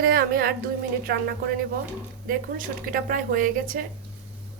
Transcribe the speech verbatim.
আমি আর দুই মিনিট রান্না করে নেব। দেখুন শুটকিটা প্রায় হয়ে গেছে।